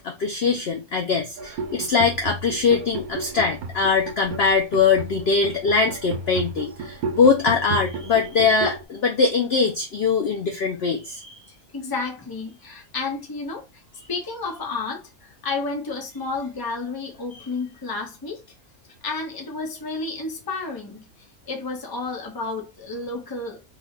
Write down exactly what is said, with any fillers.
Appreciation, I guess. It's like appreciating abstract art compared to a detailed landscape painting. Both are art, but they are but they engage you in different ways. Exactly. And you know, speaking of art, I went to a small gallery opening last week and it was really inspiring. It was all about local